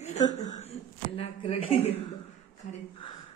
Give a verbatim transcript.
Una creo que